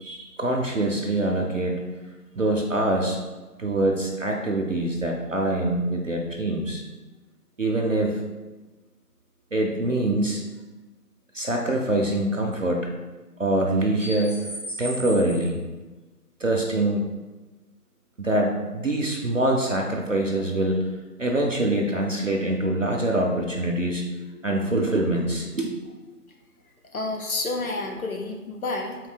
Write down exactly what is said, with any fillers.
consciously allocate those hours towards activities that align with their dreams, even if it means sacrificing comfort or leisure temporarily, trusting that these small sacrifices will eventually translate into larger opportunities and fulfillments. Uh, so I agree, but